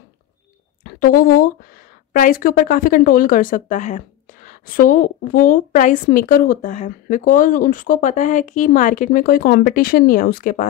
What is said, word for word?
तो वो प्राइस के ऊपर काफ़ी कंट्रोल कर सकता है। सो so, वो प्राइस मेकर होता है, बिकॉज उसको पता है कि मार्केट में कोई कंपटीशन नहीं है उसके पास।